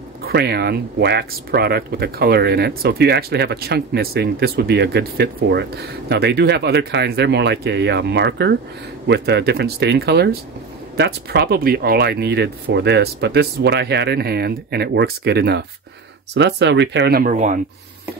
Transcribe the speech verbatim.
crayon wax product with a color in it. So if you actually have a chunk missing, this would be a good fit for it. Now they do have other kinds. They're more like a uh, marker with uh, different stain colors. That's probably all I needed for this, but this is what I had in hand and it works good enough. So that's uh, repair number one.